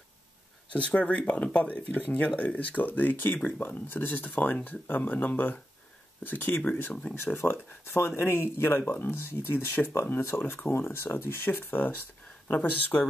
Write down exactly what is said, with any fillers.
So the square root button above it, if you look in yellow, it's got the cube root button. So this is to find um, a number that's a cube root or something. So if I to find any yellow buttons, you do the shift button in the top left corner. So I'll do shift first, then I press the square root